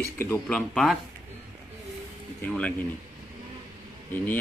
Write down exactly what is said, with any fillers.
ke dua puluh empat. Tengok lagi nih. Ini